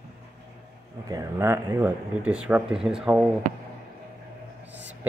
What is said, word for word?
Okay, Matt, look, you're disrupting his whole space.